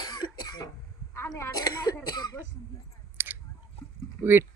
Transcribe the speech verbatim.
आम्ही आलो नाही घरचं बसून.